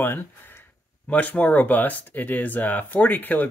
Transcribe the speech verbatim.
One, much more robust. It is uh, forty kilograms.